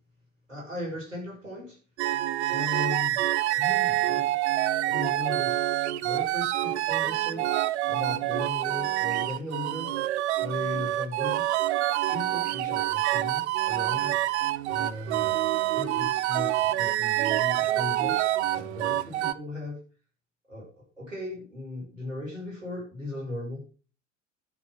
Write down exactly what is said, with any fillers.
I, I understand your point, and yeah, like I mean, when I was very first focusing about getting uh, getting a leader with a bunch of people which are insane around me. Uh, it, it seems quite insane in terms of uh, the life that people have. Uh, okay, mm, generations before this was normal.